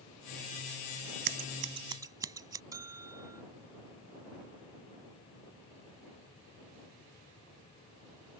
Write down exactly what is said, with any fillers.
(no speech)